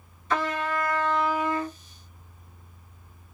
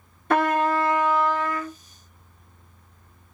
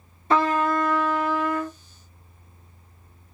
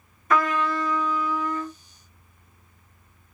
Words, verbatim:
(no speech)